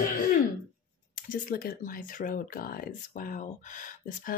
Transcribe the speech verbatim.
Just look at my throat, guys. Wow. This past